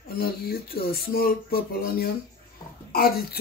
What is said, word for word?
and a little small purple onion. Add it to